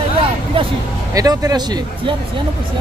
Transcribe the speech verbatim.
এটাও তেরাশি।